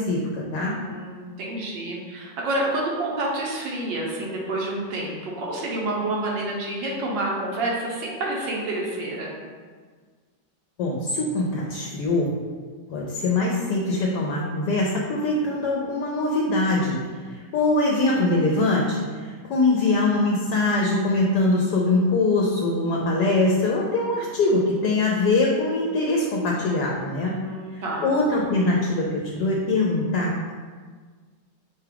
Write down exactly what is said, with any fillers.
específica, tá? Hum, entendi. Agora, quando o contato esfria, assim, depois de um tempo, qual seria uma boa maneira de retomar a conversa sem parecer interesseira? Bom, se o contato esfriou, pode ser mais simples retomar a conversa aproveitando alguma novidade ou evento relevante, como enviar uma mensagem comentando sobre um curso, uma palestra ou até um artigo que tem a ver com o interesse compartilhado, né? Hum, tá. Outra alternativa que eu te dou é perguntar